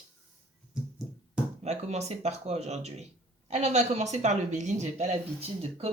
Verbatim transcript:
On va commencer par quoi aujourd'hui? Alors, on va commencer par le Béline. Je n'ai pas l'habitude de commencer